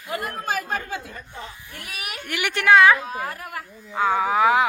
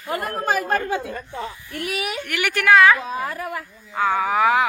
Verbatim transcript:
ಇಲ್ಲಿ ಇಲ್ಲಿ ಚಿನ್ನ